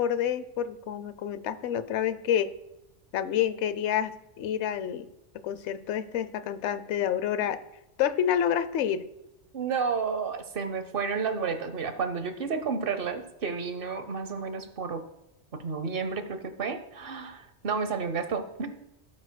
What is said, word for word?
Acordé, porque como me comentaste la otra vez que también querías ir al, al concierto este de esta cantante de Aurora, ¿tú al final lograste ir? No, se me fueron las boletas. Mira, cuando yo quise comprarlas, que vino más o menos por, por noviembre, creo que fue, no me salió un gasto.